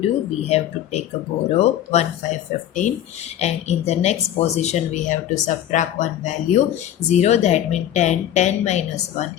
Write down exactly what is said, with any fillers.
do, we have to take a borrow one five fifteen, and in the next position we have to subtract one value zero, that means ten. ten minus one